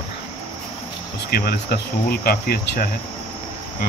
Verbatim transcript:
उसके बाद इसका सोल काफ़ी अच्छा है,